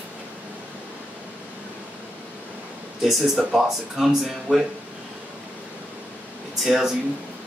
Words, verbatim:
This is the box it comes in with. It tells you